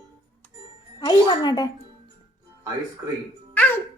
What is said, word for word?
I പറഞ്ഞട്ടെ. Ice cream.